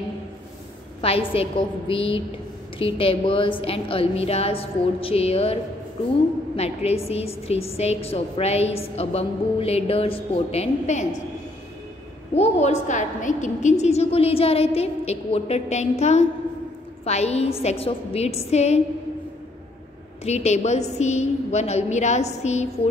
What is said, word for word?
five sack of wheat, three tables and almirahs, four chairs, two mattresses, three sacks of rice, a bamboo ladder, pot and pans. वो horse cart में किन किन चीज़ों को ले जा रहे थे? एक वाटर टैंक था, फाइव सैक्स ऑफ वीट्स थे, थ्री टेबल्स थी, वन अलमीराज थी, फोर